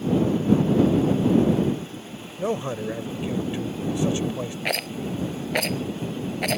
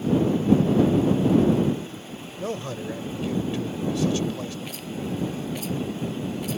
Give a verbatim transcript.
No hunter ever came to such a place.